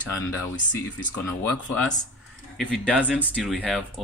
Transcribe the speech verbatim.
and uh, we see if it's gonna work for us. If it doesn't, still we have